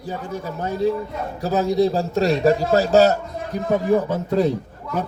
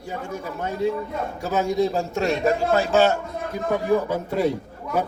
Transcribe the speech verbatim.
Ya kini ka mining kabang ide bantray, bagi pa iba kimpa biyo bantray.